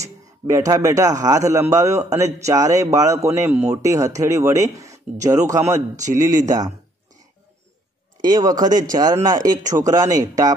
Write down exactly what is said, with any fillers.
બેઠા બેઠા હાથ લંબાવ્યો અને ચારેય બાળકોને મોટી હથેળી વડે ઝરૂખામાં ઝીલી લીધા। એ વખતે ચારના એક છોકરાને ટાપ